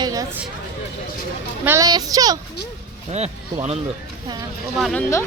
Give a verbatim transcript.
মেলায় এসছো? হ্যাঁ, খুব আনন্দ। হ্যাঁ, খুব আনন্দ।